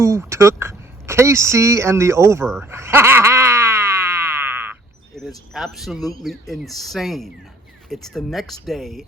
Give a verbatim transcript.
who took K C and the over. It is absolutely insane. It's the next day